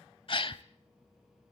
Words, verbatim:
(no speech)